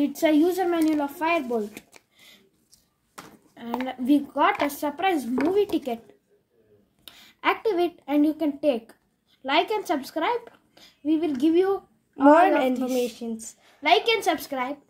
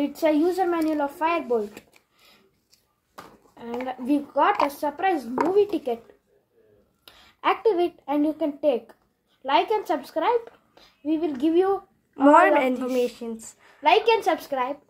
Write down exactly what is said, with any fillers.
It's a user manual of Firebolt. And we got a surprise movie ticket. Activate and you can take. Like and subscribe. We will give you more information. Like and subscribe.